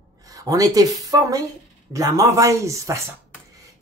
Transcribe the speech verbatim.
On a été formés de la mauvaise façon.